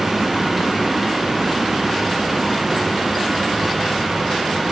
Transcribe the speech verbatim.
(no speech)